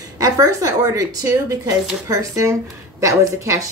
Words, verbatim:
At first I ordered two because the person that was the cashier